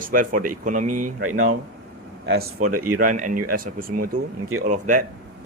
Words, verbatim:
as well for the economy right now, as for the Iran and U S apa semua tu, okay, all of that.